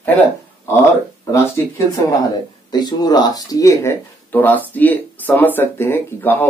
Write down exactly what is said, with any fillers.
है ना। और राष्ट्रीय खेल संग्रहालय तो इसमें राष्ट्रीय है, तो राष्ट्रीय समझ सकते हैं कि गांव